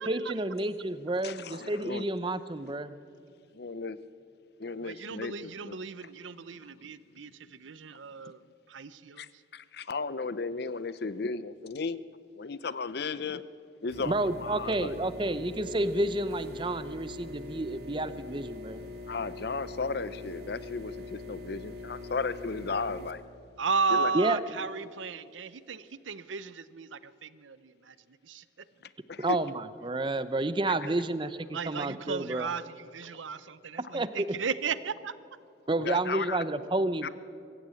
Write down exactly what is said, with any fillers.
Creation of natures, bro. Just say the idiomatum, bro. Wait, you don't believe you don't believe in you don't believe in a beatific vision, uh, Paisios? I don't know what they mean when they say vision. For me, when he talk about vision, it's all bro. Okay, okay, you can say vision like John. He received the be beatific vision, bro. Ah, John saw that shit. That shit wasn't just no vision. John saw that shit with his eyes, like. Ah, uh, like, yeah. Kyrie playing game. He think he think vision just means like a figment of the imagination. Oh my bro, bro, you can have vision that shit can like, come like out. Like you close too, your bro. eyes and you visualize something. That's what you think it is. Bro, I'm visualizing a pony.